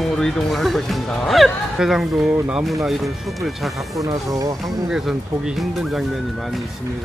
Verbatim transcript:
으로 이동을 할 것입니다. 회장도 나무나 이런 숲을 잘 갖고 나서 한국에선 보기 힘든 장면이 많이 있습니다.